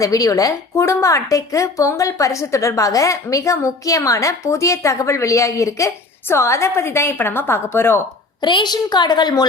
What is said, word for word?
இந்த வீடியோல குடும்ப அட்டைக்கு பொங்கல் பரிசு தொடர்பாக மிக முக்கியமான புதிய தகவல் வெளியாகி இருக்கு. சோ அதை பத்தி தான் இப்ப நம்ம பார்க்க போறோம். ரேஷன் கார்டுகள் மூலம்